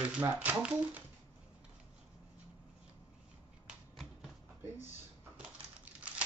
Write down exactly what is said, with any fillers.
There's Matt Humble. Base.